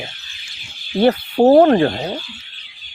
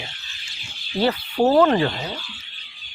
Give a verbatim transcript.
ये फ़ोन जो है